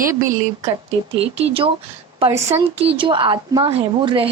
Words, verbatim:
ये बिलीव करते थे कि जो पर्सन की जो आत्मा है वो रह